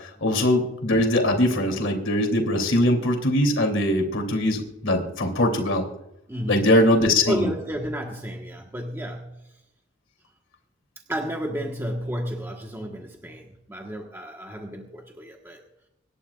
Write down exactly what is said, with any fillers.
Also, there is the, a difference. Like there is the Brazilian Portuguese and the Portuguese that from Portugal. Like they are not the Oh yeah, same. they're, they're not the same. Yeah, but yeah, I've never been to Portugal. I've just only been to Spain. But I've never. Uh, I haven't been to Portugal yet. But